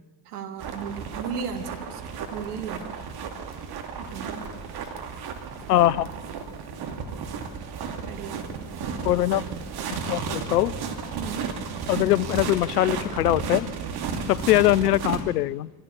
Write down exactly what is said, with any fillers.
हा मुली मुली आन्सर असेल. मुली लिहा. Uh, और है ना बोलता हूँ, अगर जब है ना कोई मशाल लेके खड़ा होता है सबसे ज़्यादा अंधेरा कहाँ पे रहेगा?